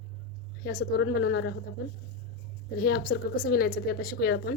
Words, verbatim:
हे असं वरून बनवणार आहोत आपण. तर हे हाफ सर्कल कसं विणायचं ते आता शिकूया आपण.